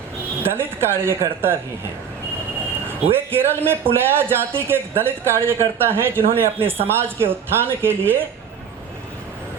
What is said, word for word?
दलित कार्यकर्ता भी हैं। वे केरल में पुलया जाति के एक दलित कार्यकर्ता हैं जिन्होंने अपने समाज के उत्थान के लिए